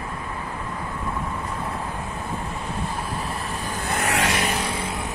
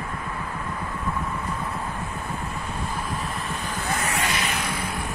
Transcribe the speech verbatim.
(no speech)